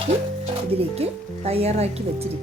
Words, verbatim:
ഇതിലേക്ക് തയ്യാറാക്കി വെച്ചിരിക്കും